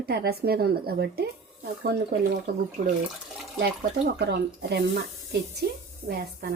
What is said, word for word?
Terrace మీద ఉంది కాబట్టి కొన్ని కొన్ని ఒక గుప్పుడు లేకపోతే ఒక రెమ్మ తెచ్చి వేస్తాను.